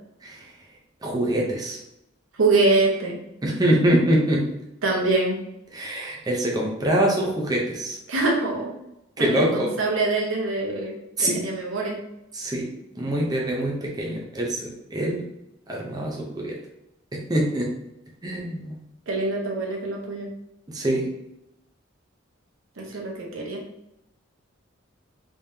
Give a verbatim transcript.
Juguetes. Juguete, también. Él se compraba sus juguetes. Claro, Qué tan loco. responsable de él desde que tenía Sí, memoria. sí, muy desde muy pequeño. Él, se- él armaba sus juguetes. Qué linda tu abuela que lo apoyó. Sí, Eso es lo que quería.